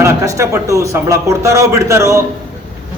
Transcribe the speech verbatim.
ಬಹಳ ಕಷ್ಟಪಟ್ಟು ಸಂಬಳ ಕೊಡ್ತಾರೋ ಬಿಡ್ತಾರೋ